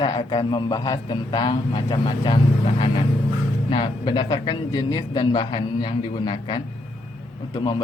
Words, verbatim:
kita akan membahas tentang macam-macam tahanan. Nah, berdasarkan jenis dan bahan yang digunakan untuk membuat